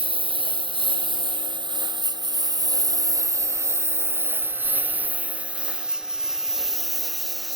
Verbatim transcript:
(no speech)